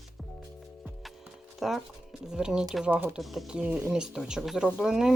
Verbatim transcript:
Так, зверніть увагу, тут такий місточок зроблений.